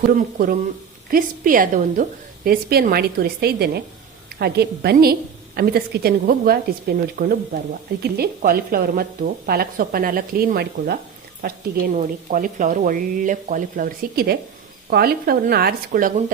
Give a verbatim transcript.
ಕುರುಮ್ ಕುರುಮ್ ಕ್ರಿಸ್ಪಿಯಾದ ಒಂದು ರೆಸಿಪಿಯನ್ನು ಮಾಡಿ ತೋರಿಸ್ತಾ ಇದ್ದೇನೆ. ಹಾಗೆ ಬನ್ನಿ ಅಮಿತಾಸ್ ಕಿಚನ್ಗೆ ಹೋಗುವ ರೆಸಿಪಿಯನ್ನು ನೋಡಿಕೊಂಡು ಬರುವ. ಅದಕ್ಕಿಲ್ಲಿ ಕಾಲಿಫ್ಲವರ್ ಮತ್ತು ಪಾಲಕ್ ಸೊಪ್ಪನ್ನೆಲ್ಲ ಕ್ಲೀನ್ ಮಾಡಿಕೊಳ್ಳುವ. ಫಸ್ಟಿಗೆ ನೋಡಿ ಕಾಲಿಫ್ಲವರ್ ಒಳ್ಳೆ ಕಾಲಿಫ್ಲವರ್ ಸಿಕ್ಕಿದೆ. ಕಾಲಿಫ್ಲವರ್ನ ಆರಿಸಿಕೊಳ್ಳುವಾಗ